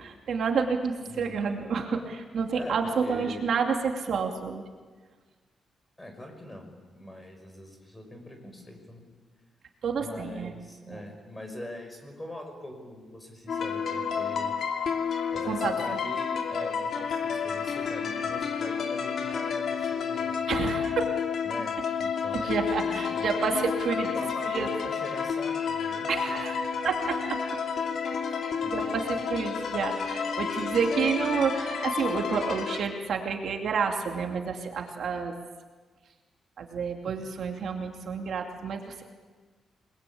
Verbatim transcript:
Tem nada a ver com se esfregar, não. Não tem absolutamente É, nada sexual sobre. é claro que não, mas às vezes a pessoa tem um preconceito, né? Todas têm, é. Mas, é, mas é, isso me incomoda um pouco, vou ser sincero, porque às vezes você Contato tá ali, é, contato físico, às vezes você tá ali com o rosto perto da minha e já é uma pessoa, né? Já, Então, já passei por isso. Já, pra cheirar saco, entendeu? já passei por isso, já. Vou te dizer que no, assim, o, o cheiro de saco é, é graça, né? Mas as, as, as, as, é, posições realmente são ingratas. Mas você